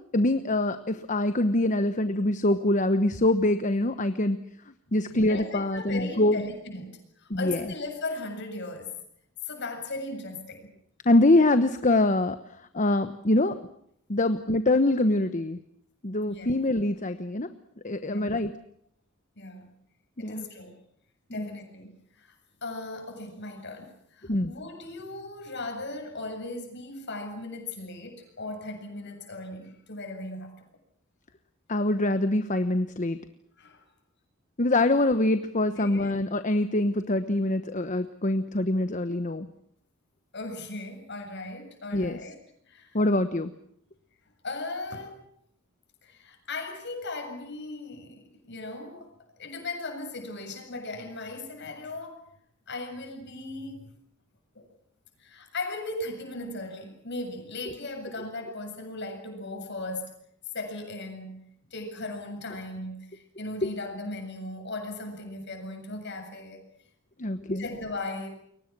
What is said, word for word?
being uh, if I could be an elephant, it would be so cool. I would be so big, and you know, I can just clear the Elephants path are and very go. intelligent. Also, they live Yes, for one hundred years. So that's very interesting. and they have this, uh, uh, you know, the maternal community, the Yes, female leads. I think, you know, A- am I yes, right? yeah, it Yeah. is true. Definitely. Uh, okay, my turn. Hmm. Would you rather always be five minutes late or thirty minutes early to wherever you have to go? I would rather be five minutes late because I don't want to wait for Okay. someone or anything for thirty minutes. Uh, uh, going thirty minutes early, no. Okay, all right, all Yes. right. What about you? Uh, I think I'd be, you know, it depends on the situation, but yeah, in my scenario, I will be I will be thirty minutes early, maybe. Lately, I've become that person who like to go first, settle in, take her own time, you know, read out the menu, order something if you're going to a cafe, check Okay. the vibe.